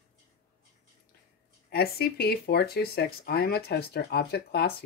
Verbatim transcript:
S C P four two six I am a Toaster Object Class